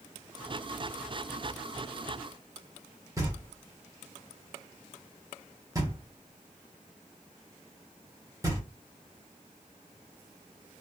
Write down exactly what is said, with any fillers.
(no speech)